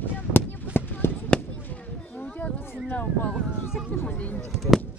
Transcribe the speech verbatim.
У тебя тут земля упала.